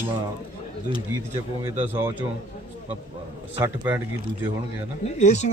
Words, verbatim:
ਤੁਸੀਂ ਗੀਤ ਚੱਕੋਗੇ ਤਾਂ ਸੌ ਚੋਂ ਸੱਠ ਪੈਂਹਠ ਗੀਤ ਦੂਜੇ ਹੋਣਗੇ, ਹੈ ਨਾ।